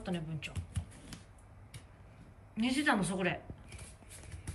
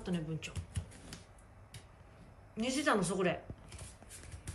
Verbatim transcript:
ったね文鳥。西さんのそこで